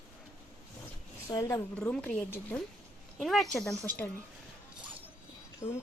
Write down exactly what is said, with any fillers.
So వెళ్దాం, room create చేద్దాం. Invite చేద్దాం ఫస్ట్ అండి. రూమ్